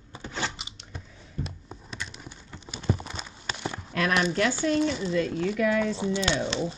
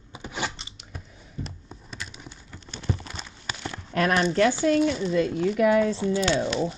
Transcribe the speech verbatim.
And I'm guessing that you guys know